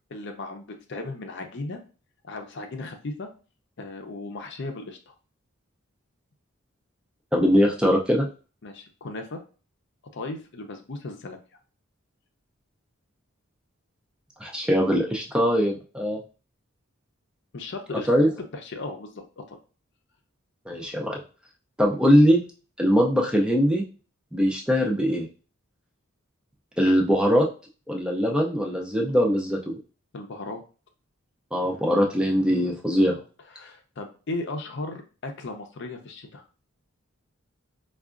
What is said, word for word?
اللي مع بتتعمل من عجينة ع بس عجينة خفيفة آآ ومحشية بالقشطة. طب ادّيني اختيارات كده. ماشي، كنافة، قطايف، البسبوسة، الزلابية. محشية بالقشطة يبقى مش شرط قشطة، قطايف؟ ممكن تحشي آه بالضبط، قطايف. ماشي يا معلم. طب قُل لي المطبخ الهندي بيشتهر بإيه؟ البهارات والّا اللبن والّا الزبدة والّا الزيتون؟ البهارات. آه، بهارات الهندي فظيعة. طب إيه أشهر أكلة مصرية في الشتا؟